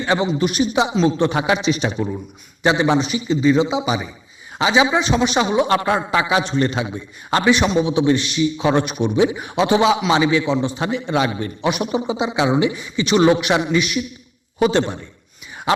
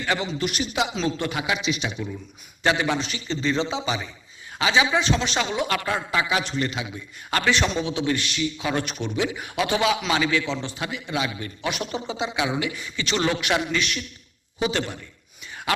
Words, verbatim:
এবং দুশ্চিন্তা মুক্ত থাকার চেষ্টা করুন যাতে মানসিক দৃঢ়তা বাড়ে। আজ আপনার সমস্যা হলো আপনার টাকা ঝুলে থাকবে, আপনি সম্ভবত বেশি খরচ করবেন অথবা মানিব্যাগ অন্য স্থানে রাখবেন। অসতর্কতার কারণে কিছু লোকসান নিশ্চিত হতে পারে।